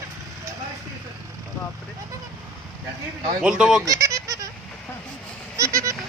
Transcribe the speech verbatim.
बापरे बोलतो बघ.